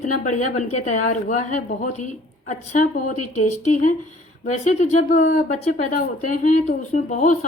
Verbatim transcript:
इतना बढ़िया बनके तैयार हुआ है, बहुत ही अच्छा, बहुत ही टेस्टी है। वैसे तो जब बच्चे पैदा होते हैं तो उसमें बहुत